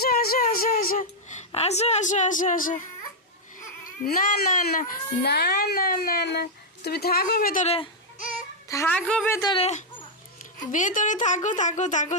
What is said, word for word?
আসো আসো আসো আসো আসো আসো আসো না না না না না না না তুমি থাকো ভেতরে থাকো ভেতরে ভেতরে থাকো থাকো থাকো